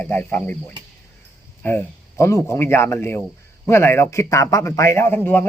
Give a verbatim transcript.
ได้ฟังบ่อยๆเออเพราะรูปของวิญญาณมันเร็วเมื่อไหร่เราคิดตามปั๊บมันไปแล้วทั้งดวง